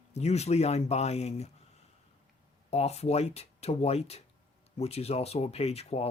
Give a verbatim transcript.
Usually I'm buying off-white to white, which is also a page quality.